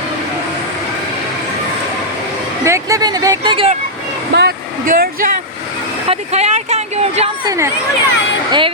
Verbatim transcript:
Bekle beni, bekle gör. Bak göreceğim. Hadi kayarken göreceğim seni. Evet.